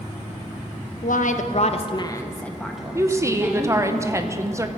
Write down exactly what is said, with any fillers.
Why the broadest man, said Bartle. You see that our intentions are